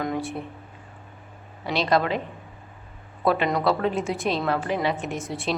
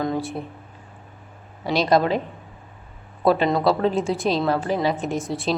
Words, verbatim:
છે અને એક આપણે કોટનનું કપડું લીધું છે, એમાં આપણે નાખી દઈશું છીણ